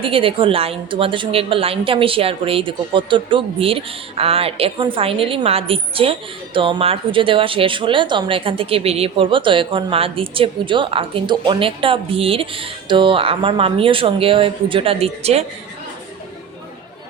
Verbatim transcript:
দিকে দেখো লাইন, তোমাদের সঙ্গে একবার লাইনটা আমি শেয়ার করে, এই দেখো কতটুক ভিড়। আর এখন ফাইনালি মা দিচ্ছে, তো মার পুজো দেওয়া শেষ হলে তো আমরা এখান থেকে বেরিয়ে পড়বো। তো এখন মা দিচ্ছে পুজো, কিন্তু অনেকটা ভিড়, তো আমার মামিও সঙ্গে হয়ে পুজোটা দিচ্ছে।